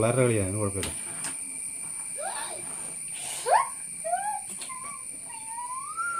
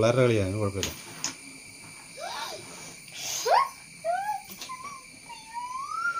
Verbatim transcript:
പിള്ളേരുടെ കളിയാണ്, കുഴപ്പമില്ല.